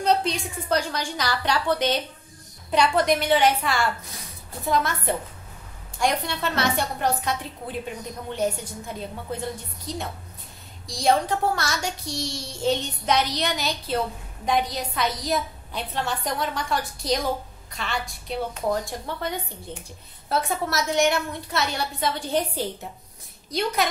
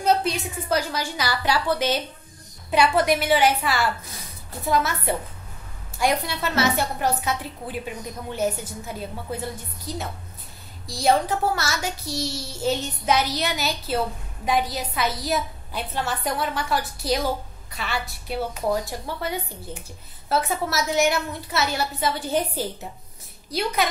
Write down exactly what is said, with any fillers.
meu piercing que vocês podem imaginar pra poder, pra poder melhorar essa inflamação. Aí eu fui na farmácia comprar os Catricure, eu perguntei pra mulher se adiantaria alguma coisa, ela disse que não. E a única pomada que eles daria, né, que eu daria, saía a inflamação, era uma tal de Quelocat, Quelocote, alguma coisa assim, gente. Só que essa pomada ela era muito cara e ela precisava de receita. E o cara